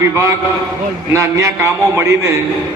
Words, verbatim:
વિભાગના અન્ય કામો મળીને